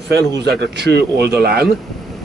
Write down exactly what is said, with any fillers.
felhúzzák a cső oldalán,